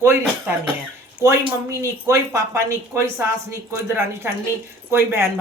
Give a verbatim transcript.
कोई रिश्ता नहीं है, कोई मम्मी नहीं, कोई पापा नहीं, कोई सास नहीं, कोई दरानी ठंड नहीं, कोई बहन